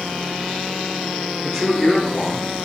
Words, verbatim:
The true Iroquois